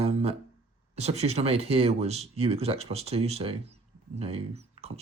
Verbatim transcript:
Um, the substitution I made here was u equals x plus two, so no